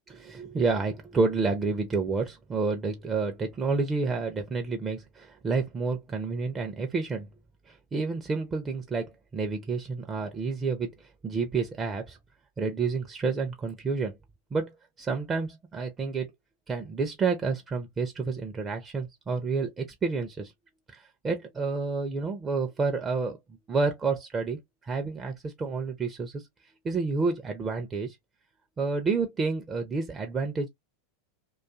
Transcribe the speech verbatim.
Yeah, I totally agree with your words. Uh, the uh, technology ha- definitely makes life more convenient and efficient. Even simple things like navigation are easier with G P S apps, reducing stress and confusion. But sometimes I think it can distract us from face to face interactions or real experiences. Yet, uh, you know, uh, for uh, work or study, having access to online resources is a huge advantage. Uh, do you think uh, this advantage